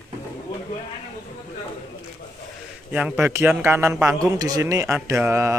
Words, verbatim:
Yang bagian kanan panggung di sini ada